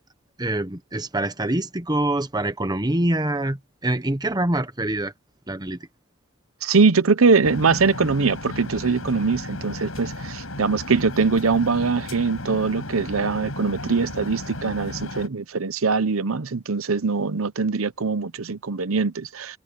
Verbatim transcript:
Eh, ¿es para estadísticos, para economía? ¿En, en qué rama referida la analítica? Sí, yo creo que más en economía, porque yo soy economista, entonces pues digamos que yo tengo ya un bagaje en todo lo que es la econometría, estadística, análisis infer- diferencial y demás, entonces no, no tendría como muchos inconvenientes.